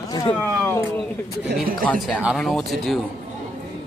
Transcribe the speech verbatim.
I need content. I don't know what to do.